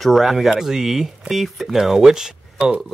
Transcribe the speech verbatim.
Giraffe. We got a Z. No, which? Oh.